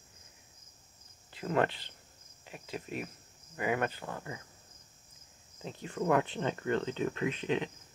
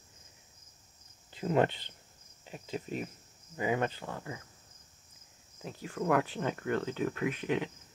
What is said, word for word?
too much activity very much longer. Thank you for watching. I really do appreciate it.